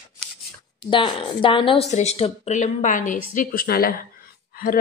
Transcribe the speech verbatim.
दा दानवश्रेष्ठ प्रलंबाने श्रीकृष्णाला